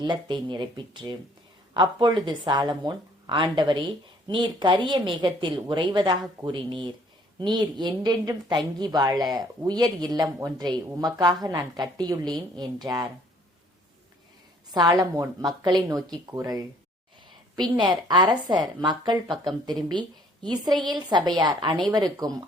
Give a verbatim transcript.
இல்லத்தை நிரப்பிற்று. அப்பொழுது சாலமோன், ஆண்டவரே, நீர் கரிய மேகத்தில் உறைவதாக கூறினீர். நீர் என்றென்றும் தங்கி வாழ உயர் இல்லம் ஒன்றை உமக்காக நான் கட்டியுள்ளேன் என்றார். சாலமோன் மக்களை நோக்கி கூறல். பின்னர் அரசர் மக்கள் பக்கம் திரும்பி, இஸ்ரேல் சபையார் அனைவருக்கும்